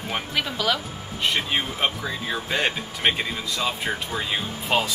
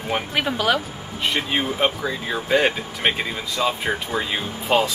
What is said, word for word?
One, leave them below. Should you upgrade your bed to make it even softer to where you fall